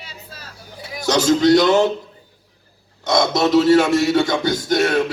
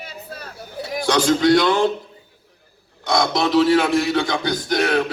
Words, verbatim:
Sa suppliante a abandonné la mairie de Capesterre.